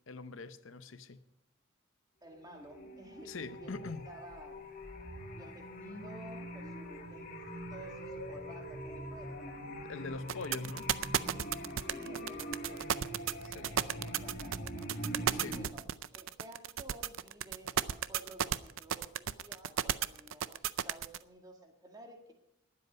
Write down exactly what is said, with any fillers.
El hombre este, ¿no? Sí, sí. El malo, Sí. siempre estaba bien vestido, con sus lentecitos y su corbata muy buena, ¿no? El de los pollos, ¿no? Sí, ese, ese Sí. personaje es bacano, ¿no? Sí. Bueno, este actor vive en un pueblo de Georgia, en los Estados Unidos, en Connecticut.